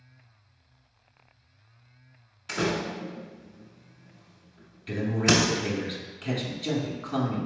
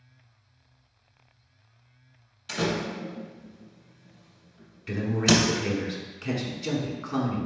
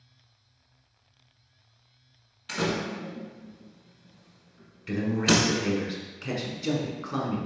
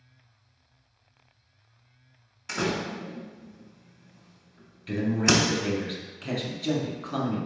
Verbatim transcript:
Dylan raced the haters, catching, jumping, climbing,